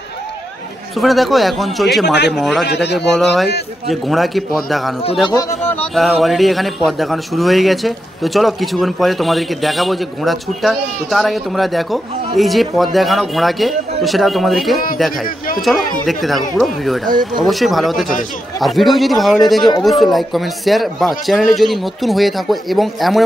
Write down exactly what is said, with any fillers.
তো ফ্রেন্ড দেখো এখন চলছে মাঠে মহড়া, যেটাকে বলা হয় যে ঘোড়াকে পথ দেখানো। তো দেখো অলরেডি এখানে পথ দেখানো শুরু হয়ে গেছে। তো চলো কিছুক্ষণ পরে তোমাদেরকে দেখাবো যে ঘোড়ার ছুটটা। তো তার আগে তোমরা দেখো এই যে পথ দেখানো ঘোড়াকে, তো সেটাও তোমাদেরকে দেখাই। তো চলো দেখতে থাকো পুরো ভিডিওটা, অবশ্যই ভালো হতে চলেছে। আর ভিডিও যদি ভালো লেগে থাকে অবশ্যই লাইক কমেন্ট শেয়ার, বা চ্যানেলে যদি নতুন হয়ে থাকো এবং এমন